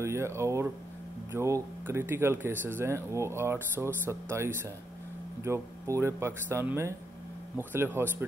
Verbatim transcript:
है और जो क्रिटिकल केसेस हैं वो आठ सौ सत्ताईस हैं, जो पूरे पाकिस्तान में मुख्तलिफ हॉस्पिटल